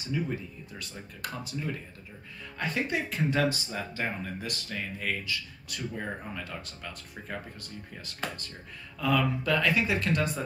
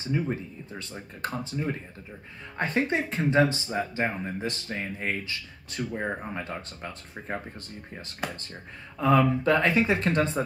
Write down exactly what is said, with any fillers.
continuity. There's like a continuity editor. I think they've condensed that down in this day and age to where, oh, my dog's about to freak out because the U P S guy is here. Um, but I think they've condensed that